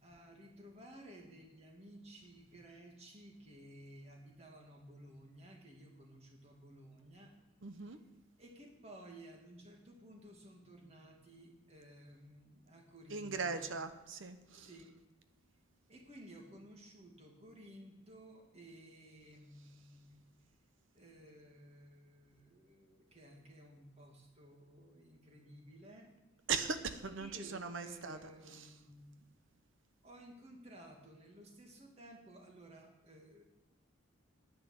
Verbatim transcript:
a ritrovare degli amici greci che abitavano a Bologna, che io ho conosciuto a Bologna, uh-huh. e che poi ad un certo punto sono tornati eh, a Corinto. In Grecia, sì. Sì. E quindi ho conosciuto Corinto, e, eh, che anche è un posto incredibile. Non ci sono mai stata. Ho incontrato nello stesso tempo, allora, eh,